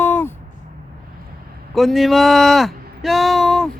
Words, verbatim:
야옹. 꽃님아 야옹.